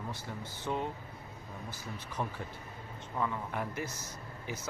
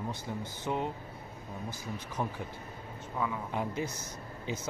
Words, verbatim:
Muslims saw, uh, Muslims conquered. And this is